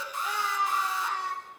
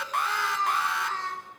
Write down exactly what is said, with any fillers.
(no speech)